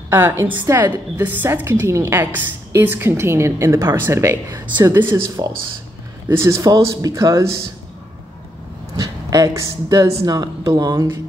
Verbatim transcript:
Uh, instead, the set containing X is contained in the power set of A. So this is false. This is false because X does not belong